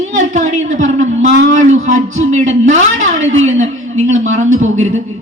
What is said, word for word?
നിങ്ങൾക്കാണ് എന്ന് പറഞ്ഞ മാളു ഹജ്ജുമയുടെ നാടാണിത് എന്ന് നിങ്ങൾ മറന്നു പോകരുത്.